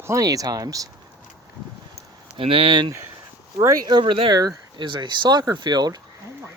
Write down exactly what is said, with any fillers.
plenty of times. And then right over there is a soccer field. Oh my